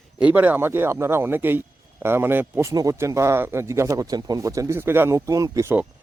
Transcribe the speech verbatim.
এইবারে আমাকে আপনারা অনেকেই মানে প্রশ্ন করছেন বা জিজ্ঞাসা করছেন, ফোন করছেন, বিশেষ করে যারা নতুন কৃষক